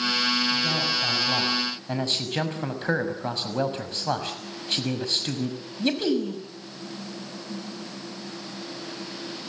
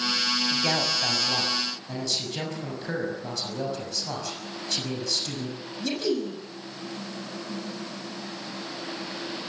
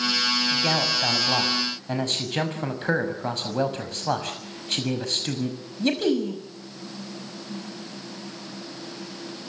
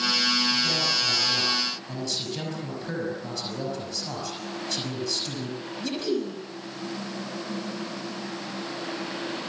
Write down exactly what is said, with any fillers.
Gallup found a block, and as she jumped from a curb across a weltering slush, she gave a student yippee.